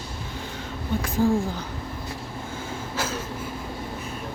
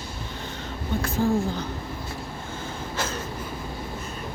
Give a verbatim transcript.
Baksanıza.